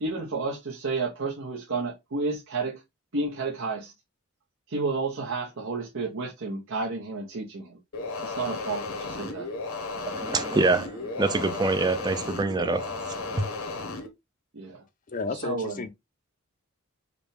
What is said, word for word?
even for us to say a person who is gonna, who is catech, being catechized, he will also have the Holy Spirit with him, guiding him and teaching him. It's not a problem to say that. Yeah, that's a good point. Yeah, thanks for bringing that up. Yeah, yeah, that's so interesting.